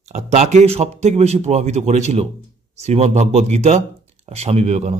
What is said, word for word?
আর তাকে সবথেকে বেশি প্রভাবিত করেছিল শ্রীমদ্ ভাগবত গীতা আর স্বামী বিবেকানন্দ।